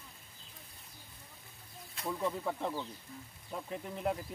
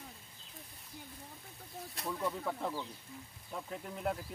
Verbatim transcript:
फूल गोभी, पत्ता गोभी सब खेती मिला के